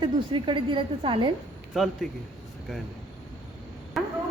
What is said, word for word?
ते दुसरीकडे दिलं तर चालेल? चालते की, काय नाही.